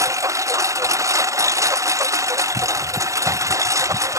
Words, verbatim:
(no speech)